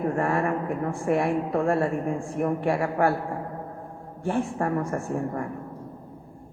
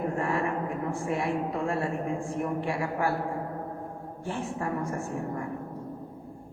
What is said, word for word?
ayudar, aunque no sea en toda la dimensión que haga falta, ya estamos haciendo algo.